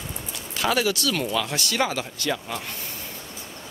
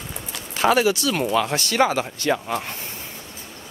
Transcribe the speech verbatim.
它这个字母啊和希腊的很像啊。